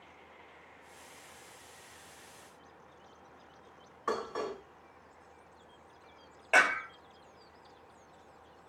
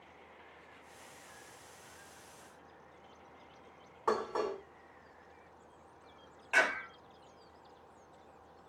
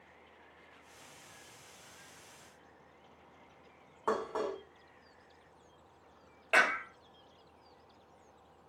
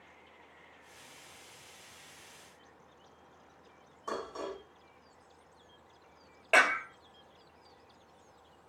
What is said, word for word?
(no speech)